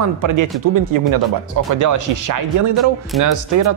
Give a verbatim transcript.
man pradėti YouTubinti, jeigu nedabars. O kodėl aš jį šiai dienai darau? Nes tai yra